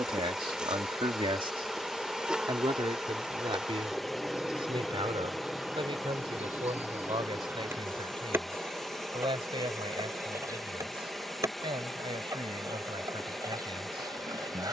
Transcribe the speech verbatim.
Next, on food guests. And whether it could not be sneaked out of. So we come to the fourth of August nineteen fifteen, the last day of my actual ignorance, and, I assume, of my perfect confidence.